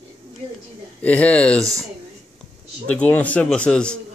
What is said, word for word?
Really do that. It has okay, right? The golden symbol says